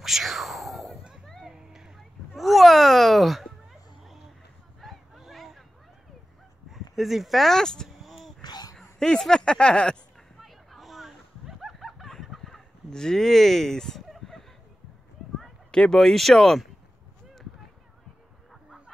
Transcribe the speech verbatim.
Whoa! Is he fast? He's fast! Jeez. Okay, boy, you show him.